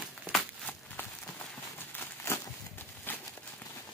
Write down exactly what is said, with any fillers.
(no speech)